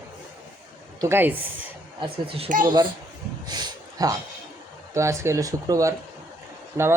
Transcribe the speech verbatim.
তো গাইস আজকে হচ্ছে শুক্রবার, হ্যাঁ তো আজকে হলো শুক্রবার, নামাজ